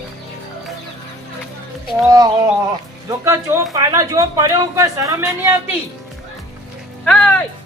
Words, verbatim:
ઓહો લોકો જો પાલા જો પડ્યો કોઈ શરમ નહીં આવતી.